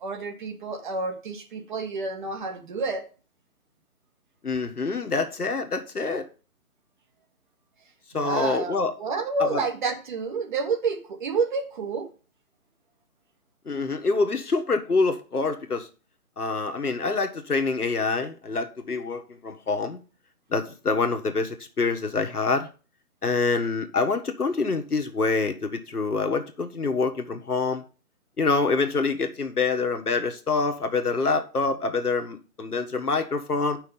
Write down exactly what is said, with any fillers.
order people or teach people you don't know how to do it. Mm-hmm. That's it. That's it. So, Uh, well, well, I would about like that too. That would be cool. It would be cool. mhm. It will be super cool, of course, because uh, I mean, I like to training A I. I I like to be working from home. That's the, one of the best experiences I had, and I want to continue in this way. To be true, I want to continue working from home. You know, eventually getting better and better stuff, a better laptop, a better condenser microphone,